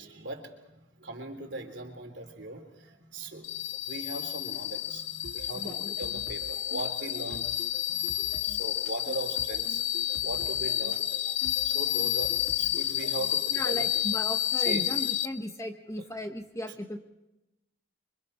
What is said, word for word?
But coming to the exam point of view, so we have some knowledge. We have to put it on the paper. What we learned. So what are our strengths? What do we learn? So those are we we have to put it Yeah, on the like paper. by after exam, See, we can decide if I if we are capable.